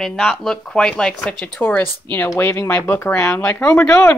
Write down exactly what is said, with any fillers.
and not look quite like such a tourist, you know, waving my book around like, oh my god,